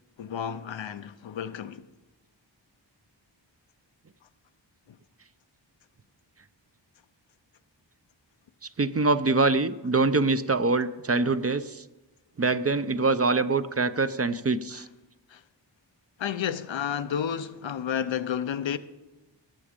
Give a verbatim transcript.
warm and welcoming. Speaking of Diwali, don't you miss the old childhood days? Back then, it was all about crackers and sweets. Ah, yes, uh, those uh, were the golden days.